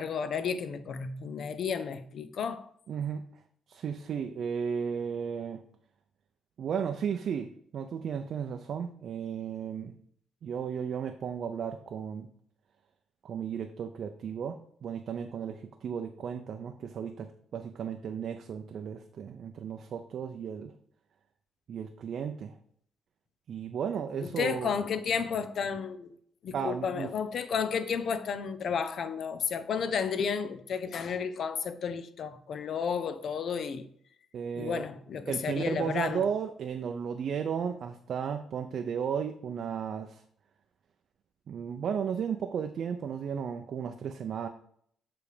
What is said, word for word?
horaria que me correspondería, ¿me explico? Ujú. Sí, sí. eh, Bueno, sí, sí. No, tú tienes, tienes razón. Eh, yo, yo, yo me pongo a hablar con, con mi director creativo, bueno, y también con el ejecutivo de cuentas, ¿no? Que es ahorita básicamente el nexo entre el, este, entre nosotros y el, y el cliente. Y bueno, ¿Ustedes con qué eso. tiempo están, Ah, discúlpame, ¿con nos- ustedes con qué tiempo están trabajando? O sea, ¿cuándo tendrían ustedes que tener el concepto listo, con logo, todo y, y Eh, bueno, lo que el sería primer la brand? borrador eh, nos lo dieron hasta, ponte de hoy, unas, mm, bueno, nos dieron un poco de tiempo, nos dieron como unas tres semanas.